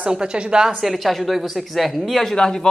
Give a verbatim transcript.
para te ajudar. Se ele te ajudou e você quiser me ajudar de volta,